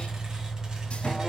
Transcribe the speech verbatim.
(no speech)